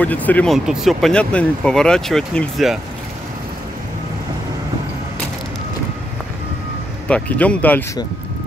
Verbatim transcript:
Находится ремонт. Тут все понятно, поворачивать нельзя. Так, идем дальше.